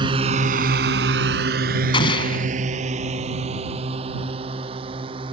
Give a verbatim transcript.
(no speech)